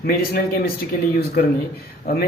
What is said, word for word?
Medicinal chemistry के लिए use करनी है।